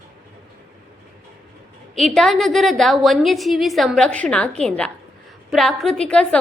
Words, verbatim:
ಇಟಾನಗರದ ವನ್ಯಜೀವಿ ಸಂರಕ್ಷಣಾ ಕೇಂದ್ರ ಪ್ರಾಕೃತಿಕ